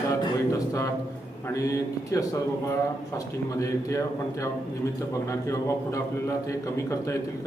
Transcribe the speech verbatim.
रोहित असतात आणि किती असतात बाबा फास्टिंगमध्ये, ते आपण त्या निमित्त बघणार की बाबा पुढे आपल्याला ते कमी करता येतील.